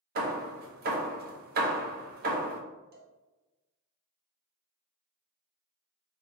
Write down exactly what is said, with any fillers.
(no speech)